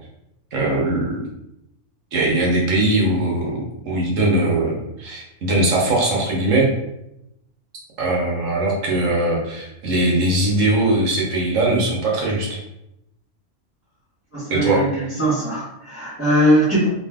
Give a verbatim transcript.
Euh, Il y a, il y a des pays où, où ils donnent, euh, ils donnent sa force, entre guillemets, euh, alors que euh, les, les idéaux de ces pays-là ne sont pas très justes. Ça, Et c'est toi? intéressant, ça. Euh, tu